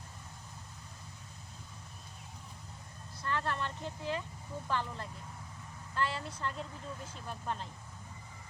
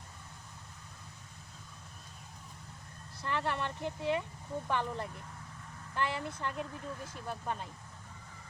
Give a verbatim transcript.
শাক আমার খেতে খুব ভালো লাগে, তাই আমি শাকের ভিডিও বেশিরভাগ বানাই।